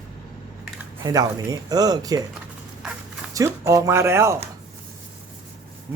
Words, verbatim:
ให้เดานี้เออโอเคชึบออกมาแล้ว